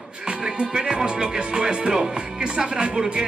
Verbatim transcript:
Recuperemos lo que es nuestro, que sabrá el burgués.